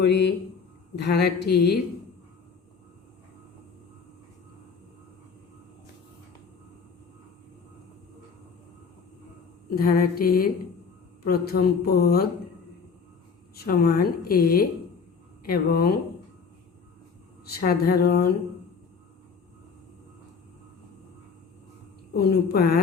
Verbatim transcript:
করি ধারাটির ধারাটির প্রথম পদ সমান এ এবং সাধারণ অনুপাত